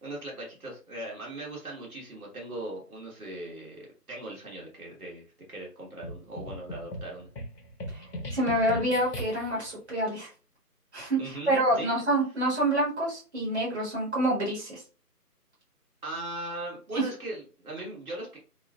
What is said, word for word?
Unos tlacuachitos, eh, a mí me gustan muchísimo. Tengo unos, eh, tengo el sueño de, que, de, de querer comprar uno, o bueno, de adoptar uno. Se me había olvidado que eran marsupiales. Ujú, Pero no sí. son, no son blancos y negros, son como grises. Ah, bueno, es que a mí, yo los que